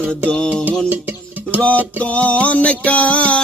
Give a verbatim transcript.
ধন রতন কা